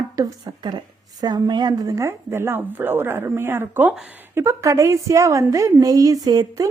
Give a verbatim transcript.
நாட்டு சர்க்கரை செம்மையாக இருந்ததுங்க. இதெல்லாம் அவ்வளோ ஒரு அருமையாக இருக்கும். இப்போ கடைசியாக வந்து நெய் சேர்த்து